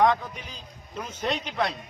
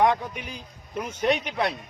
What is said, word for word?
ବାକ ଦିଲି ତେଣୁ ସେଇଥିପାଇଁ